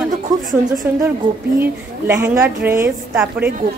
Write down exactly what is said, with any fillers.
কিন্তু খুব সুন্দর সুন্দর গোপীর লেহেঙ্গা ড্রেস, তারপরে গোপী